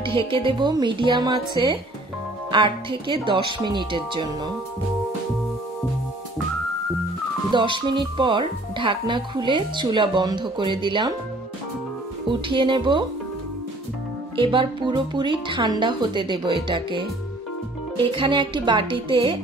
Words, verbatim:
ঢেকে দেব মিডিয়াম আঁচে আট থেকে দশ মিনিটের জন্য। দশ মিনিট পর ঢাকনা খুলে চুলা বন্ধ করে দিলাম। উঠিয়ে নেব। এবার পুরোপুরি ঠান্ডা হতে দেব এটাকে। এখানে একটি বাটিতে